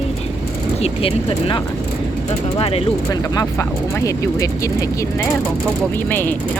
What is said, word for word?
ขีดเทนเพิ่นเนาะเพิ่นก็ว่าได้ลูกเพิ่นก็มาเฝ้ามาเฮ็ดอยู่เฮ็ดกินให้กินแล้วของพวกบ่มีแม่พี่น้อง